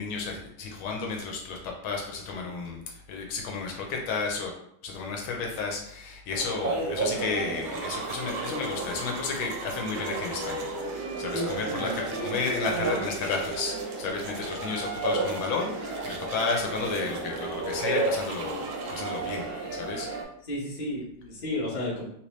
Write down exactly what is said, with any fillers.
niños así, jugando mientras los, los papás pues, se, toman un, eh, se comen unas croquetas o se toman unas cervezas. Y eso, eso sí que, eso, eso, me, eso me gusta, es una cosa que hace muy bien aquí en España, ¿sabes? Comer, por la, comer en, la, en las terrazas, ¿sabes? Mientras los niños ocupados con un balón y los papás hablando de lo que, lo que sea, pasándolo, pasándolo bien, ¿sabes? Sí, sí, sí, sí, o sea,